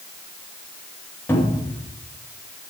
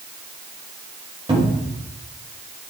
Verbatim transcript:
(no speech)